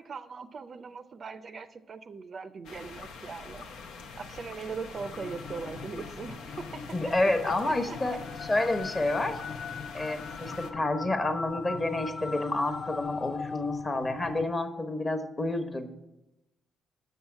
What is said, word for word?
Kahvaltı hazırlaması bence gerçekten çok güzel bir gelenek yani. Akşam yemeğinde de salata yapıyorlar biliyorsun. Evet ama işte şöyle bir şey var. Ee, işte tercih anlamında gene işte benim ağız tadımın oluşumunu sağlıyor. Ha benim ağız tadım biraz uyuzdur.